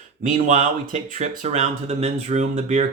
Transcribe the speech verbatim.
Meanwhile, we take trips around to the men's room, the beer